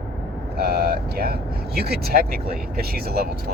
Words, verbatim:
Uh, yeah. You could technically, because she's a level twenty.